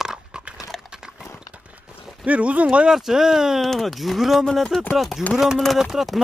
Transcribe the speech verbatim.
Bir uzun qo'yarchi, juguramlar deb turadi, juguramlar deb turadi.